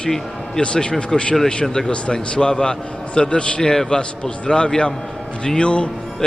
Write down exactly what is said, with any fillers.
Jesteśmy w kościele świętego Stanisława. Serdecznie Was pozdrawiam w dniu